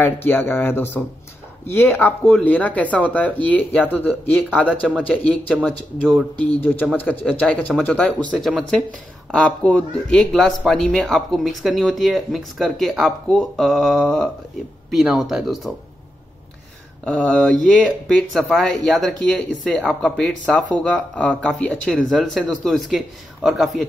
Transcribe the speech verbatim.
Add किया गया है दोस्तों। ये आपको लेना कैसा होता है, ये या तो एक आधा चम्मच या एक चम्मच जो टी जो चम्मच का चाय का चम्मच होता है उससे चम्मच से आपको एक गिलास पानी में आपको मिक्स करनी होती है। मिक्स करके आपको आ, पीना होता है दोस्तों। आ, ये पेट सफा है, याद रखिए, इससे आपका पेट साफ होगा। आ, काफी अच्छे रिजल्ट्स हैं दोस्तों इसके और काफी